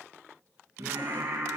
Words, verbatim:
(no speech)